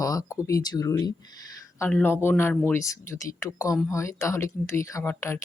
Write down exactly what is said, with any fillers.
খাওয়া খুবই জরুরি। আর লবণ আর মরিচ যদি একটু কম হয় তাহলে কিন্তু এই খাবারটা আর